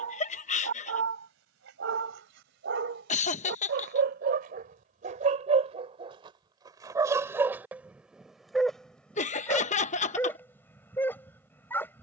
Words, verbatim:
(no speech)